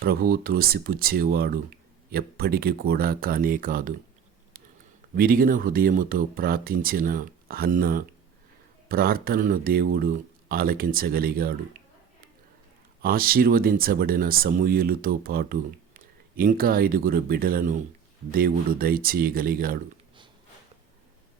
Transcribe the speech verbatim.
ప్రభువు త్రోసిపుచ్చేవాడు ఎప్పటికీ కూడా కానే కాదు. విరిగిన హృదయముతో ప్రార్థించిన హన్న ప్రార్థనను దేవుడు ఆలకించగలిగాడు. ఆశీర్వదించబడిన సమూయేలుతో పాటు ఇంకా ఐదుగురు బిడ్డలను దేవుడు దయచేయగలిగాడు.